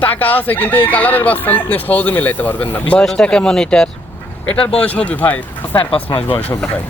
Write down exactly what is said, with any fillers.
টাকা আছে কিন্তু এই কালারের বাচ্চা আপনি সহজে মিলাইতে পারবেন না। বয়সটা কেমন এটার? এটার বয়স হবে ভাই চার পাঁচ মাস বয়স হবে ভাই।